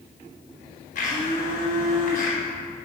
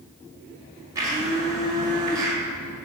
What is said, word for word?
(no speech)